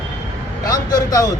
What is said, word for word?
काम करत आहोत.